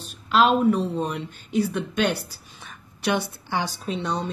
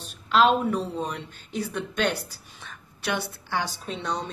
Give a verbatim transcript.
how no one is the best. Just ask Queen Naomi.